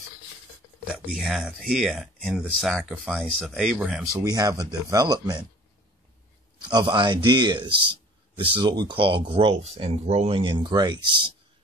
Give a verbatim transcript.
that we have here in the sacrifice of Abraham. So we have a development of ideas. This is what we call growth and growing in grace.